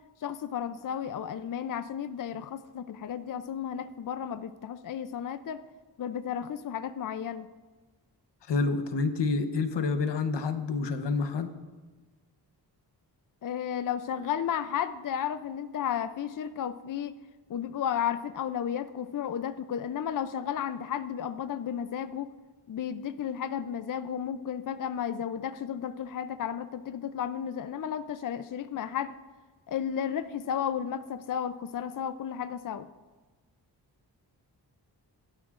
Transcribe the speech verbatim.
شخص فرنساوي او الماني عشان يبدا يرخص لك الحاجات دي. اصلا هناك في بره ما بيفتحوش اي صناتر غير بتراخيص وحاجات معينه. حلو. طب انت ايه الفرق ما بين عند حد وشغال مع حد؟ إيه، لو شغال مع حد اعرف ان انت ه- في شركه وفي وبيبقوا عارفين اولوياتك وفي عقودات وكده. انما لو شغال عند حد بيقبضك بمزاجه، بيديك الحاجه بمزاجه، ممكن فجاه ما يزودكش تفضل طول حياتك على مرتب تيجي تطلع منه زي. انما لو انت شر- شريك مع حد، ال- الربح سوا والمكسب سوا والخساره سوا وكل حاجه سوا.